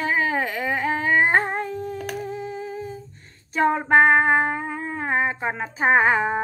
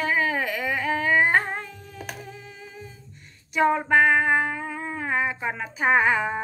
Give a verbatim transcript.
ចូលបាcòn là thà